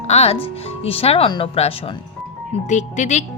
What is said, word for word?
আজ ঈশার অন্নপ্রাশন। দেখতে দেখতে